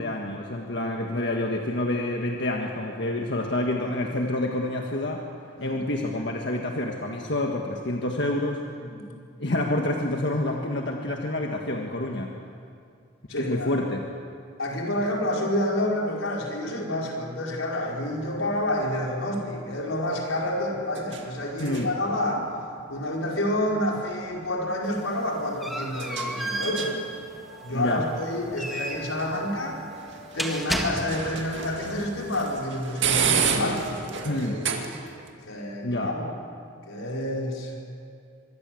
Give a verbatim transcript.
años, en plan, que tendría yo diecinueve, veinte años, como que solo estaba viviendo en el centro de Coruña ciudad, en un piso con varias habitaciones para mí solo por trescientos euros, y ahora por trescientos euros no te alquilas en una habitación en Coruña. Sí, es muy fuerte. Aquí, por ejemplo, la subida de doble, pero claro, es que yo soy vasco, entonces claro, allí yo pagaba el diagnóstico, que es lo más caro, pues allí yo pagaba una habitación, hace cuatro años pagaba cuatrocientos euros. Yo ahora estoy, estoy aquí en Salamanca, tengo una casa de tres habitaciones, estoy pagando doscientos euros. Ya. Que es...